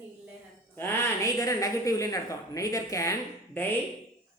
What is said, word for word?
Neither நெகட்டிவ்லன்னு அர்த்தம். Neither can they